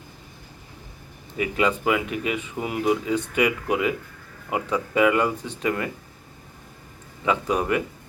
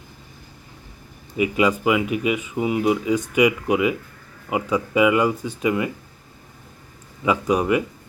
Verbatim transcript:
এই ক্লাস পয়েন্টটিকে সুন্দর স্ট্রেট করে অর্থাৎ প্যারালাল সিস্টেমে রাখতে হবে।